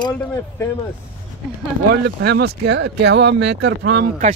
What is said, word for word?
world में famous world famous कहवा maker from